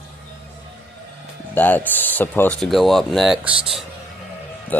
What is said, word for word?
That's supposed to go up next.